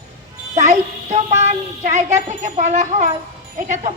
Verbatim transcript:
দায়িত্ববান জায়গা থেকে বলা হয়, এটা তো